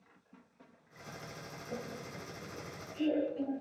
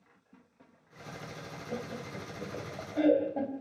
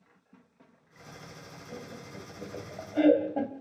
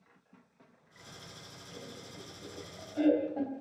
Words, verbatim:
(no speech)